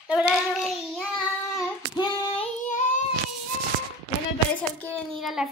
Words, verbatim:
Bueno, al parecer quieren ir a la